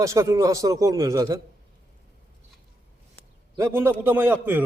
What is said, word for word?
Başka türlü hastalık olmuyor zaten. Ve bunda budama yapmıyorum.